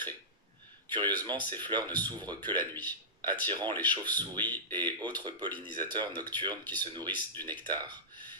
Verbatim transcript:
Curieusement, ces fleurs ne s'ouvrent que la nuit, attirant les chauves-souris et autres pollinisateurs nocturnes qui se nourrissent du nectar.